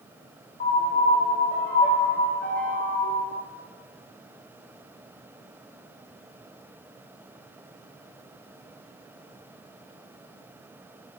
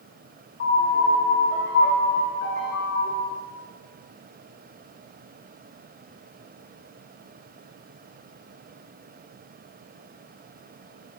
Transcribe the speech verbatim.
(no speech)